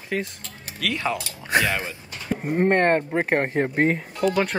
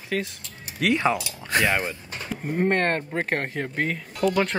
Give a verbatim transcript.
These? Yeehaw! Yeah, I would. Mad brick out here, B. Whole bunch of